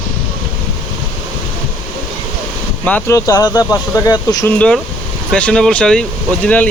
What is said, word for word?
মাত্র চার হাজার পাঁচশো টাকা এত সুন্দর ফ্যাশনেবল শাড়ি অরিজিনাল